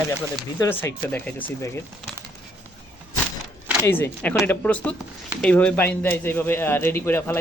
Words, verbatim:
আমি আপনাদের ভিতরের সাইডটা দেখাইতেছি ব্যাগের। এই যে এখন এটা প্রস্তুত, এইভাবে বাইন্দা এইভাবে রেডি করে ফেলা